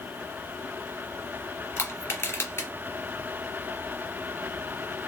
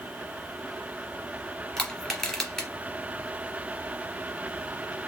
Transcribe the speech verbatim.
(no speech)